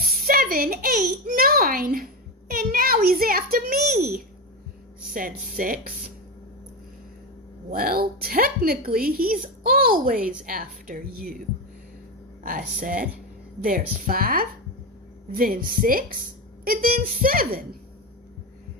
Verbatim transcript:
seven, eight, nine. And now he's after me, said Six. Well, technically, he's always after you, I said. There's five, then six, and then seven.